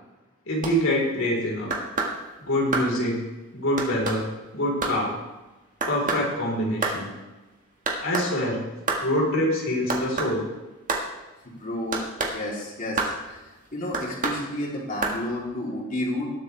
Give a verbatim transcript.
if the cat plays enough. Good music, good weather, good car. Perfect combination. I swear, road trips heals the soul. Bro, yes, yes. You know, especially at the Bangalore to Ooty route,